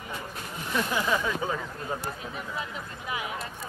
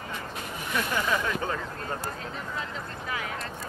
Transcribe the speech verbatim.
Kalau lagi sepuluh ratus.